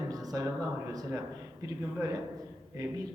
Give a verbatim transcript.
Bize sallallahu aleyhi ve sellem bir gün böyle e, bir